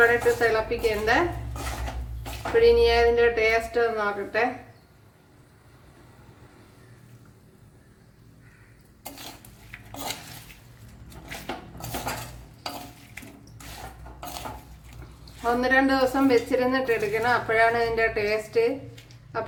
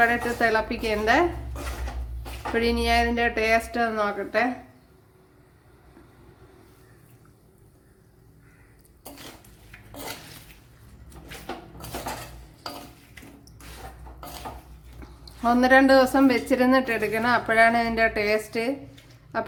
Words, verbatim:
ഇട്ട് തിളപ്പിക്കണ്ടേ. അപ്പോൾ ഇനി അതിൻ്റെ ടേസ്റ്റ് നോക്കട്ടെ. ഒന്ന് രണ്ട് ദിവസം വെച്ചിരുന്നിട്ട് എടുക്കണം, അപ്പോഴാണ് ഇതിൻ്റെ ടേസ്റ്റ്.